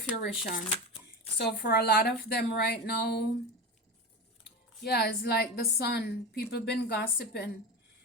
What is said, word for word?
fruition. So for a lot of them right now, yeah, it's like the sun. People been gossiping.